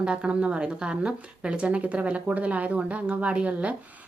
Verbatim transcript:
ഉണ്ടാക്കണം എന്ന് പറയുന്നു. കാരണം വെളിച്ചെണ്ണയ്ക്ക് ഇത്ര വില കൂടുതലായതുകൊണ്ട് അംഗൻവാടികളിൽ